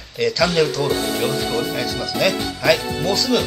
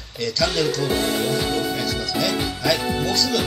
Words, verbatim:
えー、チャンネル登録よろしくお願いしますね。はい。もうすぐ